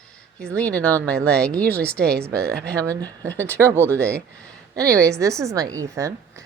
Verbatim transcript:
He's leaning on my leg. He usually stays, but I'm having trouble today. Anyways, this is my Ethan.